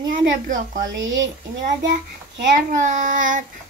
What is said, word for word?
Ini ada brokoli, ini ada carrot,